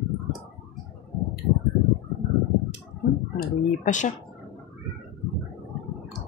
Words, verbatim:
Hmm, nalipa siya.